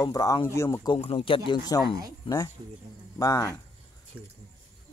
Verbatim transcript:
ông bà ông dương một cung không chất dương nhom nè ba